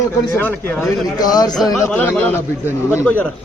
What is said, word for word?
నికార్సైన తెలంగాణ బిడ్డని